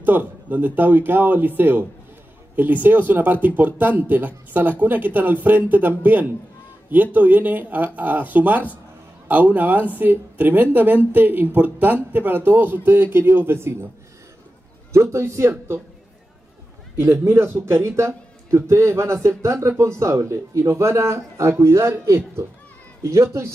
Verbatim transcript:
donde está ubicado el liceo. El liceo es una parte importante, las salas cunas que están al frente también. Y esto viene a, a sumar a un avance tremendamente importante para todos ustedes, queridos vecinos. Yo estoy cierto, y les miro a sus caritas, que ustedes van a ser tan responsables y nos van a, a cuidar esto. Y yo estoy